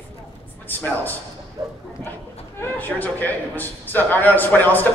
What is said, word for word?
It smells. Sure it's okay? It was, it's not, I'm not sweating. I'll step